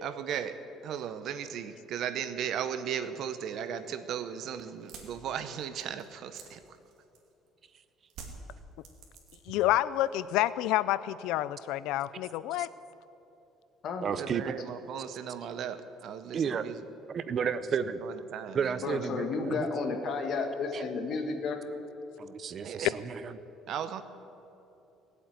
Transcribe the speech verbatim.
I forgot. Hold on, let me see, cause I didn't be, I wouldn't be able to post that. I got tipped over as soon as before I even tried to post it. You, I look exactly how my P T R looks right now, nigga. What? I was keeping my phone sitting on my lap. I was listening yeah. to music. I need to go downstairs. Go downstairs. So you got on the kayak listening to music, girl? Let me see if it's somewhere. I was on.